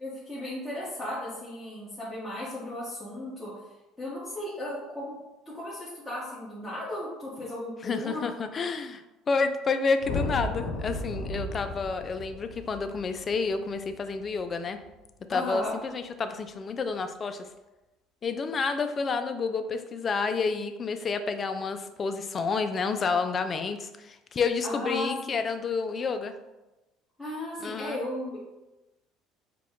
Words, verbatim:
Eu fiquei bem interessada, assim, em saber mais sobre o assunto. Eu não sei, ah, como... tu começou a estudar, assim, do nada ou tu fez algum curso? Foi, foi meio que do nada. Assim, eu tava. Eu lembro que quando eu comecei, eu comecei fazendo yoga, né? Eu tava. Aham. Simplesmente eu tava sentindo muita dor nas costas. E aí, do nada eu fui lá no Google pesquisar e aí comecei a pegar umas posições, né? Uns alongamentos, que eu Ah, descobri que sim. eram do yoga. Ah, sim. É, Uhum. eu